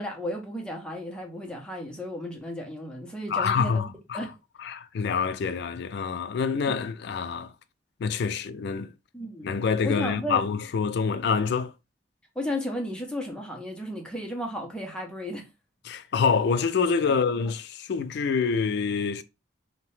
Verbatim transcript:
俩我又不会讲韩语，他也不会讲汉语，所以我们只能讲英文，所以整天都了解了解啊，那那啊，那确实，那难怪这我个想问，法务说中文啊，你说。我想请问你是做什么行业？就是你可以这么好，可以 hybrid。哦，我是做这个数据